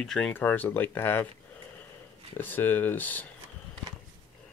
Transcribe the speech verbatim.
dream cars I'd like to have. This is